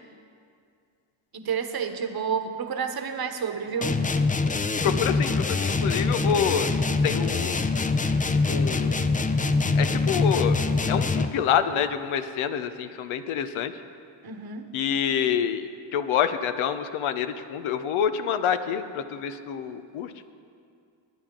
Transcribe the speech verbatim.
Interessante, eu vou procurar saber mais sobre, viu? Procura sim, procura sim. Inclusive eu vou... Tem um... É tipo... É um compilado, né, de algumas cenas, assim, que são bem interessantes. Uhum. E... que eu gosto, tem até uma música maneira de fundo. Eu vou te mandar aqui, pra tu ver se tu curte.